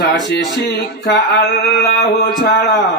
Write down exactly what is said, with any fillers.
শিক্ষা আল্লাহ ছাড়া